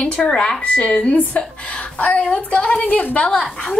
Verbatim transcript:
interactions. All right, let's go ahead and get Bella out